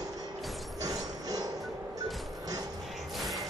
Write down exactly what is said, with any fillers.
(no speech)